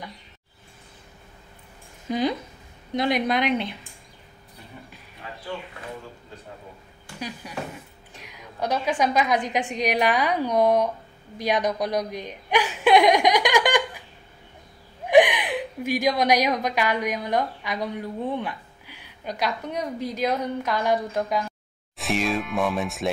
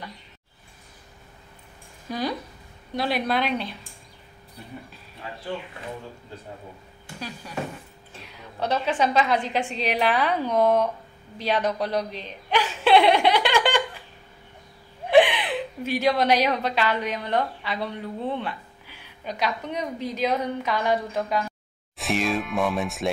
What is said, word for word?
Hmm? Nolin barang nih. Ngaco kalau besar kok. Odok ka sampai haji ka sigela ngo biado ko loge. Video बनाइए हम पर काल हुए मतलब आगम लुगु मा. Kapung video हम काला रूतो का. Few moments later.